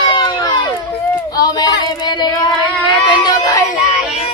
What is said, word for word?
Oh, man, man, man, man.